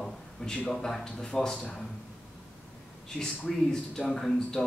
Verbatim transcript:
when she got back to the foster home. She squeezed Duncan's doll